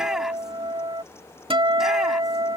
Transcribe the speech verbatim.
(no speech)